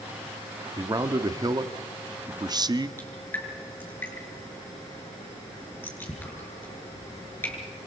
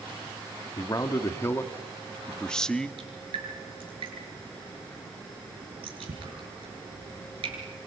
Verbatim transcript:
He rounded a hillock to proceed.